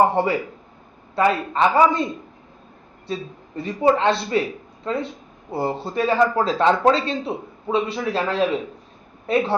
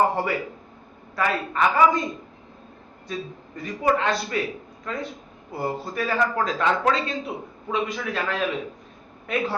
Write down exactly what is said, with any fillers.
হবে। তাই আগামী যে রিপোর্ট আসবে খতিয়ে দেখার পরে তারপরে কিন্তু পুরো বিষয়টি জানা যাবে। এই